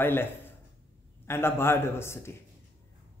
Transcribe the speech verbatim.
wildlife and our biodiversity.